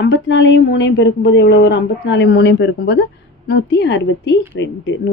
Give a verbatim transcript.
ஐம்பத்தி நாலையும் மூணையும் பெருக்கும்போது எவ்வளோ வரும்? ஐம்பத்தி நாலையும் மூணையும் பெருக்கும்போது நூற்றி அறுபத்தி ரெண்டு.